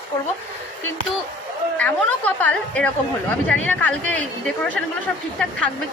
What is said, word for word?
করব, কিন্তু এমনও কপাল এরকম হলো। আমি জানি না কালকে এই ডেকোরেশনগুলো সব ঠিকঠাক থাকবে।